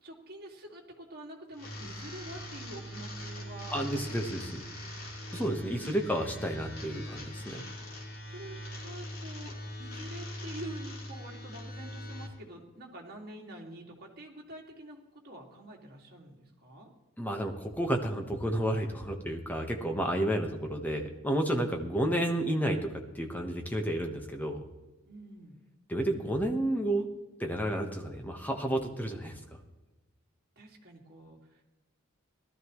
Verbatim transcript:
直近ですぐってことはなくても、いずれはっていうお気持ちはあ、ですですです。そうですね、いずれかはしたいなっていう感じですね。それはこう、いずれっていうに、こう割と漠然としてますけど、なんか何年以内にとかっていう具体的なことは考えてらっしゃるんですか？まあ、でもここが多分僕の悪いところというか、結構まあ曖昧なところで、まあもちろんなんかごねん以内とかっていう感じで決めてはいるんですけど、うん。でも別にごねんごってなかなかなんていうんですかね、まあ、は幅を取ってるじゃないですか。確かにこう